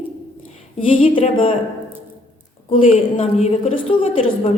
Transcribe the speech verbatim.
Її треба, коли нам її використовувати, розбавляти